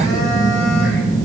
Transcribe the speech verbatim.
(no speech)